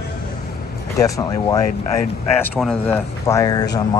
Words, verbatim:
Definitely wide. I asked one of the buyers on my